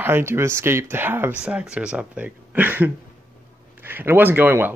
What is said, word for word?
trying to escape to have sex or something. And it wasn't going well.